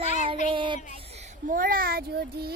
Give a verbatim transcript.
মোরা যদি